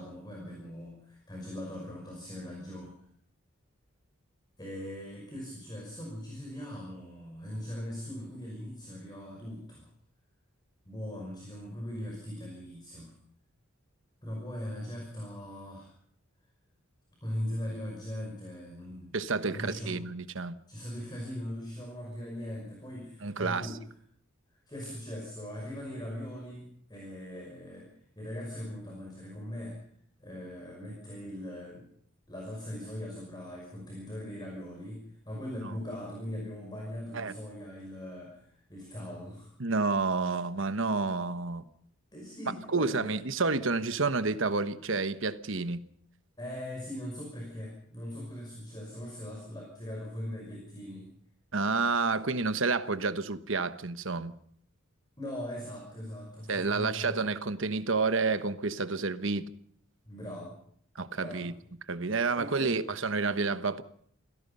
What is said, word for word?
diciamo, poi abbiamo cancellato la prenotazione da Gio. E che è successo? Poi ci sediamo e non c'era nessuno, quindi all'inizio arrivava tutto. Buono, ci siamo proprio divertiti all'inizio. Però poi a una certa, quando inizia ad arrivare gente, non, C'è stato il non casino, riusciamo. diciamo, C'è stato il casino, non riuscivamo a ordinare niente. Poi un classico. dopo, che è successo? Arrivano i ravioli e il ragazzo che è venuto a mangiare con me eh, mette il- la salsa di soia sopra il contenitore dei ravioli, ma quello è No. bucato, quindi abbiamo bagnato di Eh. soia il, il tavolo. No, ma no. Eh Ma sì, scusami, di poi... solito non ci sono dei tavoli, cioè i piattini. Eh sì, non so perché, non so cosa è successo, forse l'ha l'ha tirato fuori dai pettini. Ah, quindi non se l'è appoggiato sul piatto, insomma. No, esatto, esatto, è Cioè, stato l'ha lasciato nel un... contenitore con cui è stato servito. Bravo, Ho capito, bravo. ho capito. Eh, ma quelli sono i ravioli a vapore.